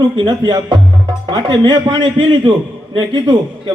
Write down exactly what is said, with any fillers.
નથી આપતા, માટે મેં પાણી પી લીધું ને કીધું કે